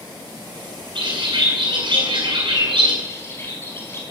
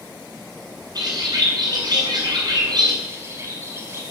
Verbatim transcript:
(no speech)